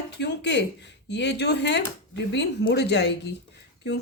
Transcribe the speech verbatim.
क्योंकि ये जो है रिबन मुड़ जाएगी।